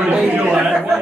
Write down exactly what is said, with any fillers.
Hey,